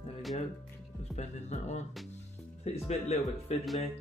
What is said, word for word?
There we go, just bending that one. I think it's a bit, little bit fiddly.